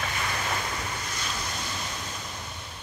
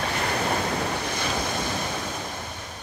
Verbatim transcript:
(no speech)